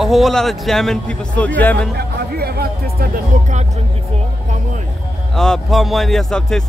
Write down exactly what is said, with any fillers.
A whole lot of jamming, people still have jamming. Ever, have you ever tasted the local drink before? Palm wine? Uh, palm wine, yes, I've tasted.